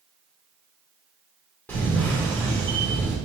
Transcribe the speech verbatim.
(no speech)